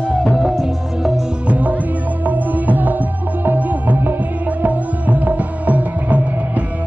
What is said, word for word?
(no speech)